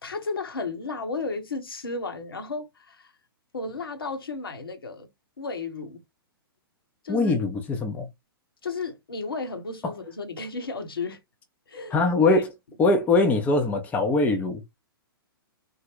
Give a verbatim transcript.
它真的很辣。我有一次吃完，然后我辣到去买那个胃乳。就是、胃乳是什么？就是你胃很不舒服的时候，哦、你可以去药局。啊，我以我以我以你说什么调胃乳？